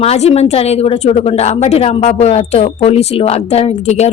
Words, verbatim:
మాజీ మంత్రి అనేది కూడా చూడకుండా అంబటి రాంబాబుతో పోలీసులు వాగ్దానానికి దిగారు.